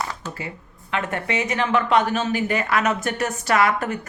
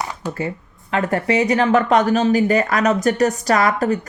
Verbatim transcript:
okay, അടുത്ത page number പതിനൊന്നിൻ്റെ അൻ object start with